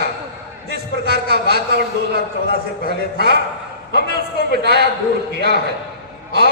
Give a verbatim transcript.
जिस प्रकार का वातावरण दो हज़ार चौदह से पहले था, हमने उसको मिटाया, दूर किया है।